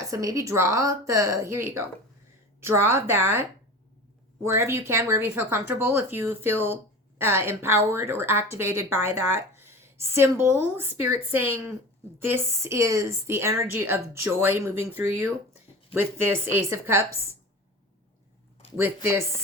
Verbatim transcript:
So maybe draw the, here you go. Draw that wherever you can, wherever you feel comfortable. If you feel uh, empowered or activated by that symbol, Spirit saying this is the energy of joy moving through you with this Ace of Cups, with this